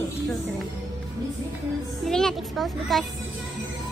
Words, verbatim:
We will not expose because